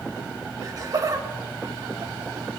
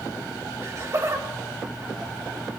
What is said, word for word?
(no speech)